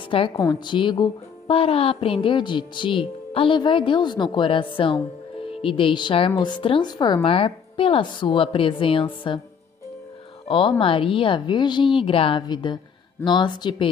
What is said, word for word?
estar contigo para aprender de ti a levar Deus no coração e deixarmos transformar pela sua presença. Ó Maria Virgem e grávida, nós te pedimos